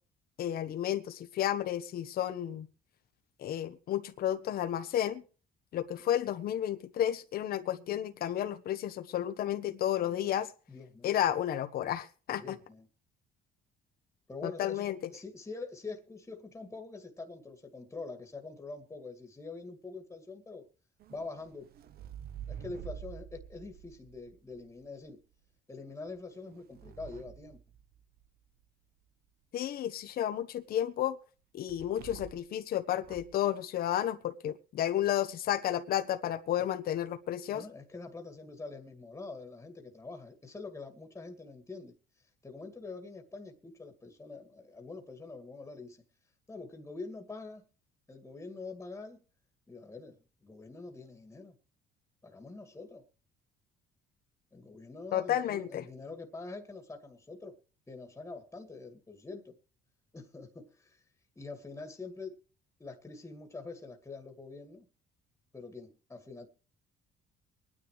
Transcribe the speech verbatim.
eh, alimentos y fiambres y son eh, muchos productos de almacén, lo que fue el dos mil veintitrés era una cuestión de cambiar los precios absolutamente todos los días, era una locura. Pero bueno, Totalmente. sí, sí, sí, he sí he escuchado un poco que se, está contro- se controla, que se ha controlado un poco, es decir, sigue habiendo un poco de inflación, pero va bajando. Es que la inflación es, es, es difícil de, de eliminar, es decir, eliminar la inflación es muy complicado, lleva tiempo. Sí, sí lleva mucho tiempo y mucho sacrificio de parte de todos los ciudadanos porque de algún lado se saca la plata para poder mantener los Bueno, precios. es que la plata siempre sale del mismo lado, de la gente que trabaja. Eso es lo que la- mucha gente no entiende. Te comento que yo aquí en España escucho a las personas, a algunas personas que van a hablar y dicen, no, porque el gobierno paga, el gobierno va a pagar. Y yo, a ver, el gobierno no tiene dinero, pagamos nosotros. El gobierno, el, el- el Totalmente. dinero que paga es el que nos saca a nosotros, que nos saca bastante, eh, por cierto. Y al final siempre las crisis muchas veces las crean los gobiernos, pero quien al final